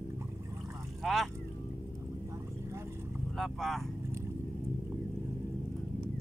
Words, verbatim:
Ha? Wala pa.